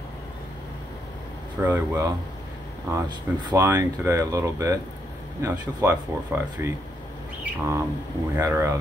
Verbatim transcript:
fairly well. Uh, she's been flying today a little bit. You know, she'll fly four or five feet um, when we had her out.